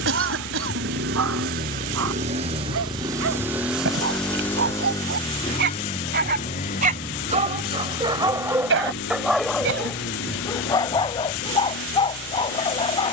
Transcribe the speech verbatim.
(no speech)